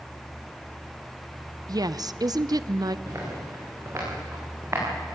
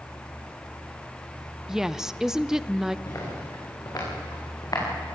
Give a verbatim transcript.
Yes, isn't it nice?